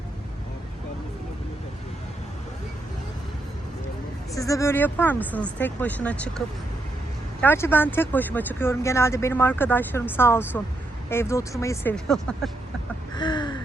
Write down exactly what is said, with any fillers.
Siz de böyle yapar mısınız? Tek başına çıkıp. Gerçi ben tek başıma çıkıyorum. Genelde benim arkadaşlarım sağ olsun evde oturmayı seviyorlar.